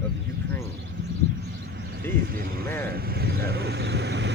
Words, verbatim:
of Ukraine. He's getting mad at who?